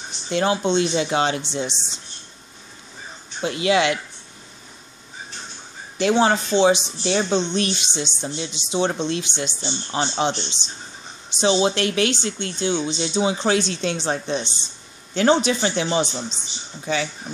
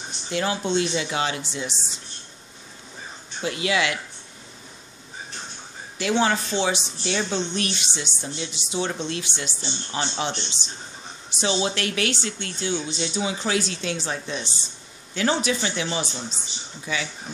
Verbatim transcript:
They don't believe that God exists. But yet, they want to force their belief system, their distorted belief system, on others. So what they basically do is they're doing crazy things like this. They're no different than Muslims, okay?